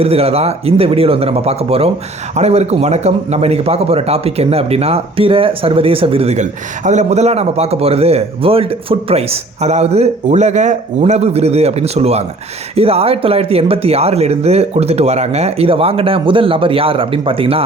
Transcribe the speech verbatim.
விருதுகளை தான் இந்த வீடியோவில் வந்து நம்ம பார்க்க போகிறோம். அனைவருக்கும் வணக்கம். நம்ம இன்றைக்கி பார்க்க போகிற டாபிக் என்ன அப்படின்னா பிற சர்வதேச விருதுகள். அதில் முதலாக நம்ம பார்க்க போகிறது வேர்ல்டு ஃபுட் ப்ரைஸ், அதாவது உலக உணவு விருது அப்படின்னு சொல்லுவாங்க. இது ஆயிரத்தி தொள்ளாயிரத்தி எண்பத்தி ஆறிலிருந்து கொடுத்துட்டு வராங்க. இதை வாங்கின முதல் நபர் யார் அப்படின்னு பார்த்தீங்கன்னா